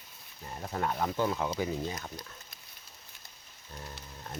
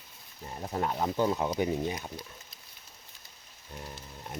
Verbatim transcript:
ลักษณะลำต้นเขาก็เป็นอย่างนี้ครับเนี่ย